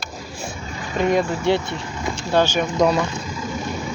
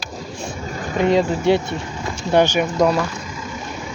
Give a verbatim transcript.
Приедут дети даже дома.